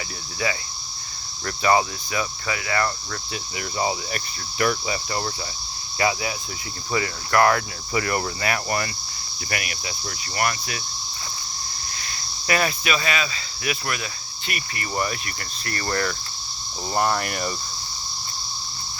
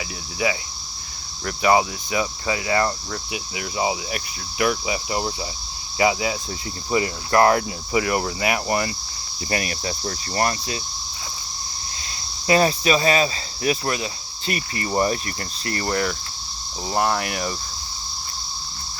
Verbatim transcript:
I did today. Ripped all this up, cut it out, ripped it. There's all the extra dirt left over, so I got that so she can put it in her garden or put it over in that one, depending if that's where she wants it. Then I still have this where the teepee was. You can see where a line of